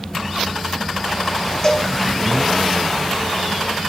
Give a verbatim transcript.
(no speech)